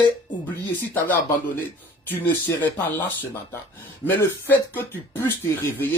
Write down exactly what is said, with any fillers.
oublié, si tu avais abandonné, tu ne serais pas là ce matin. Mais le fait que tu puisses te réveiller